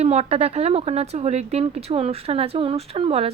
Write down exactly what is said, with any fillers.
মঠটা দেখালাম, ওখানে হচ্ছে হোলির দিন কিছু অনুষ্ঠান আছে, অনুষ্ঠান বলা